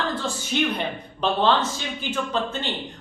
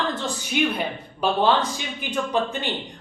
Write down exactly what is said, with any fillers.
जो शिव है, भगवान शिव की जो पत्नी